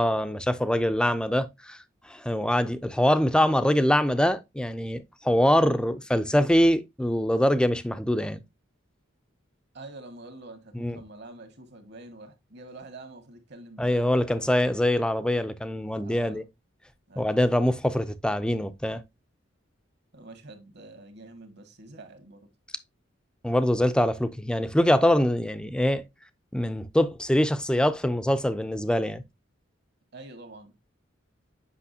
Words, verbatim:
لما شافوا الراجل الأعمى ده، وقعد ي- الحوار بتاعه مع الراجل الأعمى ده يعني حوار فلسفي لدرجة مش محدودة يعني. ايوه لما قال له انت هتموت مم. لما الاعمى يشوفك باين، وراح جاب الواحد اعمى وفضل يتكلم أيوه، هو معاه. اللي كان سايق زي العربية اللي كان موديها اه. دي، وبعدين ايوه. رموه في حفرة التعابين وبتاع. مشهد جامد بس يزعل برضه. وبرضه زعلت على فلوكي، يعني فلوكي يعتبر إن- يعني إيه، من توب ثلاث شخصيات في المسلسل بالنسبة لي يعني. ايوه طبعا.